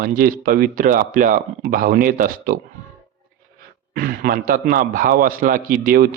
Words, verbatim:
म्हणजेच पवित्र आपल्या भावनेत असतो. म्हणतात ना, भाव असला की देव